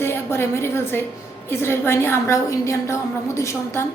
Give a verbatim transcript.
একবারে মেরে ফেলছে ইসরায়েল বাহিনী। আমরাও ইন্ডিয়ানরাও আমরা মোদির সন্তান।